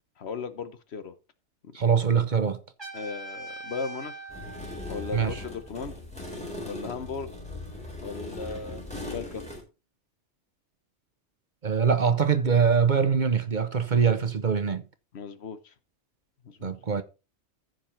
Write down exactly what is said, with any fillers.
هقول لك برضو اختيارات. خلاص قول لي اختيارات. آه بايرن ميونخ، ولا ماشي. بروسيا دورتموند، ولا هامبورغ، ولا شالكة؟ آه لا اعتقد آه بايرن ميونخ دي اكتر فريق اللي فاز بالدوري هناك. مظبوط. طب مظبوط. كويس.